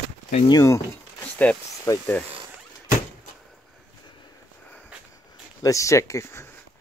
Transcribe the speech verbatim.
a new steps right there. Let's check if